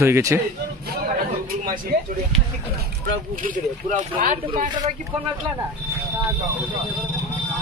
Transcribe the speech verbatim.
হয়ে গেছে।